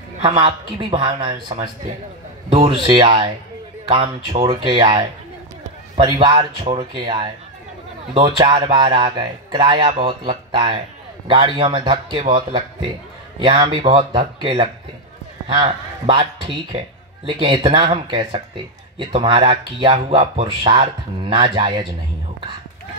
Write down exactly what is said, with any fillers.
हम आपकी भी भावनाएं समझते हैं। दूर से आए, काम छोड़ के आए, परिवार छोड़ के आए, दो चार बार आ गए, किराया बहुत लगता है, गाड़ियों में धक्के बहुत लगते, यहाँ भी बहुत धक्के लगते। हाँ, बात ठीक है, लेकिन इतना हम कह सकते, ये तुम्हारा किया हुआ पुरुषार्थ नाजायज नहीं होगा।